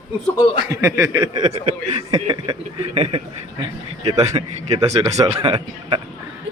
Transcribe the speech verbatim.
Sholat. kita kita sudah sholat.